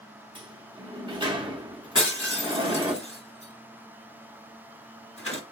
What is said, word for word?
(no speech)